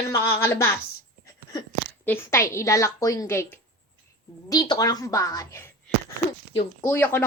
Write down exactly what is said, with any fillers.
Ano makakalabas? This time, ilalak ko yung gate. Dito ko ng bahay. Yung kuya ko na